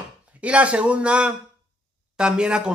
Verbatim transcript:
Y la segunda también a